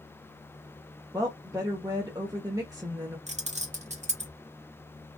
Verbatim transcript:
Well, better wed over the mixin' than